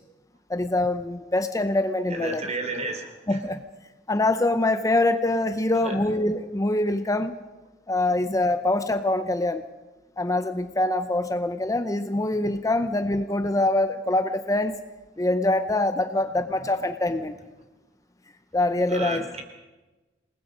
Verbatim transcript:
That is the best entertainment in Yeah, my that's life. really nice. And also my favorite uh, hero movie will, movie will come uh, is uh, Power Star Pawan Kalyan. I'm also a big fan of Power Star Pawan Kalyan. His movie will come, then we'll go to the, our collaborative friends. We enjoyed the that wa- that much of entertainment. They are really nice. Okay.